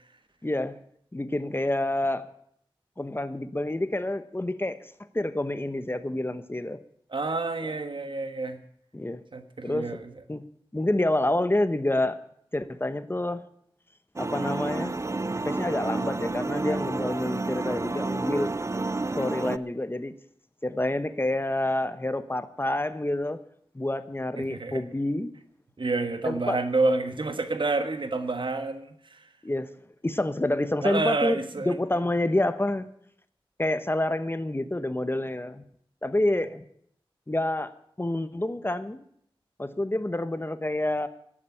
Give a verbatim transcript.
Iya, bikin kayak kontradiktif banget. Jadi karena lebih kayak satir komik ini sih aku bilang sih itu. Ah iya iya iya iya. Iya. Terus m- mungkin di awal-awal dia juga ceritanya tuh apa namanya? Pace-nya agak lambat ya karena dia membangun cerita juga ambil storyline juga. Jadi ceritanya ini kayak hero part time gitu buat nyari hobi. Iya iya tambahan lupa, doang itu cuma sekedar ini tambahan. Yes, iseng sekedar iseng. Saya lupa tuh ah, job utamanya dia apa kayak salaryman gitu deh modelnya. Tapi nggak menguntungkan. Maksudku dia bener-bener kayak